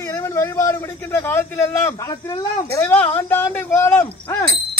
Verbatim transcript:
இறைவன் வழிபாடு முடிக்கின்ற காலத்தில் எல்லாம் காலத்தில் எல்லாம் இறைவா ஆண்டாண்டு கோலம்